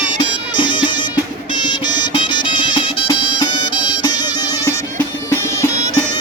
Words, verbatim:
(no speech)